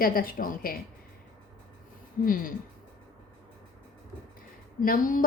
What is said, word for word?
ज़्यादा स्ट्रॉन्ग है। हम्म नंबर